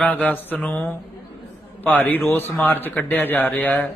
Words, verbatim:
ਅਗਸਤ ਨੂੰ ਭਾਰੀ ਰੋਸ ਮਾਰਚ ਕੱਢਿਆ ਜਾ ਰਿਹਾ ਹੈ।